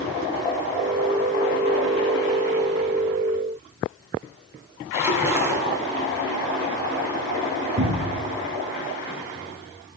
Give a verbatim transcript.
(no speech)